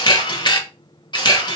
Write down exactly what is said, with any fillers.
(no speech)